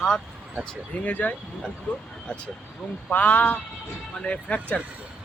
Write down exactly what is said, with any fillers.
হাত আচ্ছা ভেঙে যায় মুখগুলো আচ্ছা এবং পা মানে ফ্র্যাকচার করে